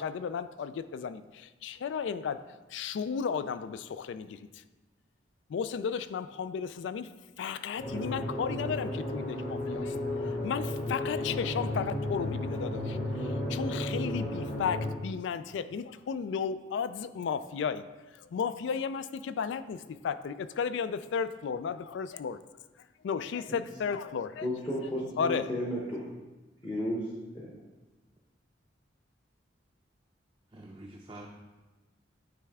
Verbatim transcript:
فقط به من تارگت بزنید. چرا اینقدر شعور آدم رو به سخره میگیرید؟ محسن داداش من پام برسه زمین فقط، یعنی من کاری ندارم که توی دک مافیاست، من فقط چشام فقط تو رو میبینه داداش، چون خیلی بی فکت بی منطق، یعنی تو نو آدز مافیایی. مافیایی هم هستی که بلد نیستی فکت داری. It's gotta be on the third floor, not the first floor. No, she said third floor. آره. امریکا